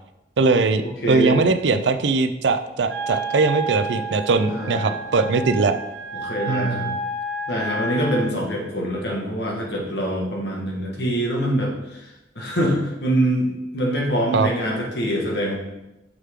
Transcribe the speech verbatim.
ก็เลยโอเคเออยังไม่ได้เปลี่ยนสักทีจะจะจะก็ยังไม่เปลี่ยนสักทีเนี่ยจนอ่เนี่ยครับาเปิดไม่ติดแหละโอเคอืมได้ครับได้ครับอันนี้ก็เป็นสองเหตุผลแล้วกันเพราะว่าถ้าเกิดรอประมาณหนึ่งนาทีแล้วมันแบบมันมันไม่พร้อมใช้งานครับสักทีแสดง